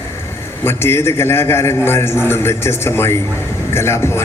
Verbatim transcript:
മറ്റേത് കലാകാരന്മാരിൽ നിന്നും വ്യത്യസ്തമായി കലാഭവൻ